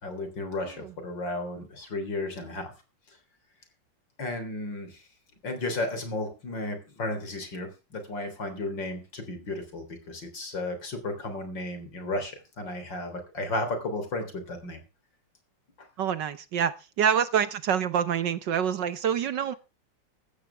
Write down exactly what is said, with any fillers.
I lived in Russia for around three years and a half. And, and just a, a small uh, parenthesis here. That's why I find your name to be beautiful, because it's a super common name in Russia, and I have a, I have a couple of friends with that name. Oh, nice. Yeah. Yeah, I was going to tell you about my name too. I was like, so you know